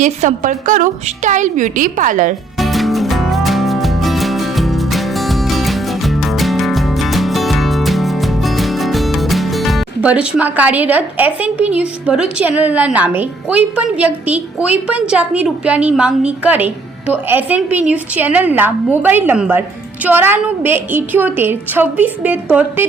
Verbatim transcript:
ये संपर्क करो स्टाइल ब्यूटी पार्लर। ભરૂચમાં કાર્યરત એસએનપી ન્યૂઝ ભરૂચ ચેનલના નામે કોઈપણ વ્યક્તિ કોઈપણ જાતની રૂપિયાની માંગણી કરે તો એસએનપી ન્યૂઝ ચેનલના મોબાઈલ નંબર ચોરાણું બે ઇઠ્યોતેર છવ્વીસ બે તોતેર